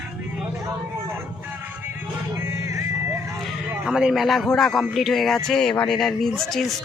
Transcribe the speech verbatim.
আমাদের মেলা ঘোরা কমপ্লিট হয়ে গেছে, এবার এরা রিলস টিলস